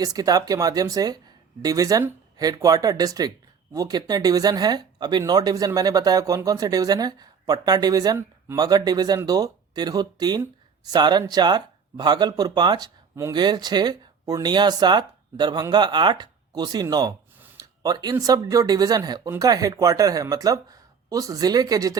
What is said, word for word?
इस किताब के माध्यम से डिवीज़न, हेडक्वार्टर, डिस्ट्रिक्ट, वो कितने डिवीज़न हैं। अभी नौ डिवीज़न मैंने बताया, कौन कौन से डिवीज़न हैं। पटना डिवीज़न, मगध डिवीज़न दो, तिरहुत तीन, सारण चार, भागलपुर पाँच, मुंगेर छः, पूर्णिया सात, दरभंगा आठ, कोसी नौ। और इन सब जो डिवीज़न है उनका हेडक्वार्टर है, मतलब उस ज़िले के जितने